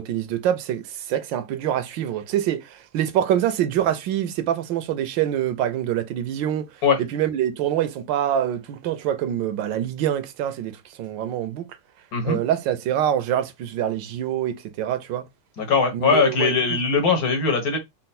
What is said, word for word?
tennis de table, c'est c'est vrai que c'est un peu dur à suivre. Tu sais, c'est les sports comme ça, c'est dur à suivre. C'est pas forcément sur des chaînes, euh, par exemple, de la télévision. Ouais. Et puis même les tournois, ils sont pas euh, tout le temps, tu vois, comme euh, bah, la Ligue un, et cetera. C'est des trucs qui sont vraiment en boucle. Euh, Mhm. Là, c'est assez rare. En général, c'est plus vers les J O, et cetera. Tu vois. D'accord, ouais. Ouais, Mais avec les, ouais, les- le Brun, j'avais vu à la télé.